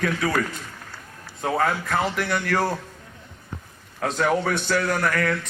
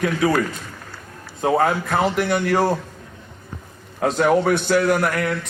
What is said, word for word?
can do it. So I'm counting on you. As I always said on the end,